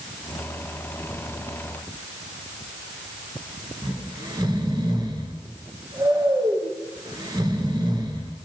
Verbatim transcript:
(no speech)